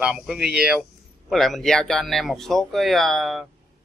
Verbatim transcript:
làm một cái video, với lại mình giao cho anh em một số cái uh,